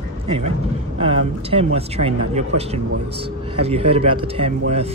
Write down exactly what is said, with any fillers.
Anyway, um, Tamworth train nut, your question was, have you heard about the Tamworth